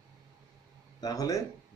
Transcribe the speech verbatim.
তাহলে